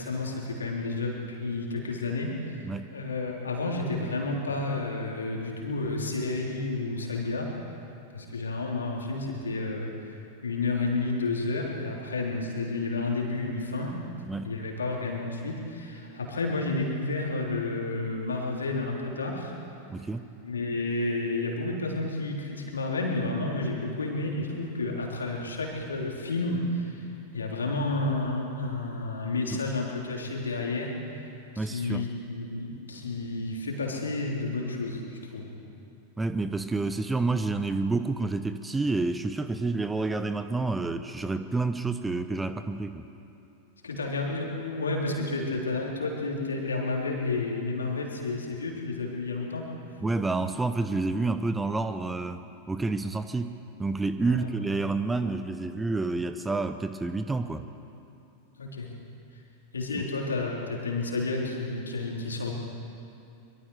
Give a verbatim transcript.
récemment, c'était quand même mes jobs depuis quelques années. Ouais. Euh, avant, j'étais vraiment pas euh, du tout euh, série ou saga, parce que généralement, un film, c'était euh, une heure et demie, deux heures, et après, donc, c'était un début, une fin, ouais. Il n'y avait pas vraiment de suite. Après, moi, j'ai découvert euh, Marvel un peu tard, okay. Mais il y a beaucoup de personnes qui critiquent Marvel, mais vraiment, j'ai beaucoup aimé, je trouve qu'à travers chaque film, il y a vraiment un, un message un peu caché derrière. Oui, c'est sûr. Qui fait passer de bonnes choses, je trouve. Ouais, mais parce que c'est sûr, moi j'en ai vu beaucoup quand j'étais petit et je suis sûr que si je les re-regardais maintenant, euh, j'aurais plein de choses que, que j'aurais pas compris. Est-ce que tu as regardé? Ouais, parce que tu étais là, toi, tu étais à Marvel et les Marvel, c'est vieux, tu les as vus il y a longtemps? Ouais, bah en soi, en fait, je les ai vus un peu dans l'ordre euh, auquel ils sont sortis. Donc les Hulk, les Iron Man, je les ai vus euh, il y a de ça euh, peut-être huit ans, quoi. Ok. Et si toi, tu as une saga qui, qui, qui sort